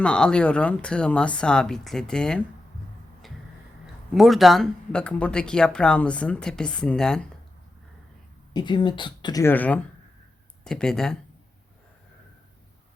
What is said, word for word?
alıyorum, tığıma sabitledim. Buradan bakın, buradaki yaprağımızın tepesinden ipimi tutturuyorum, tepeden